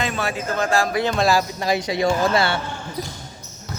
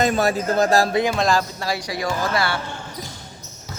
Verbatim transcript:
Ay mga dito matambay niya, malapit na kayo sa Yoko na.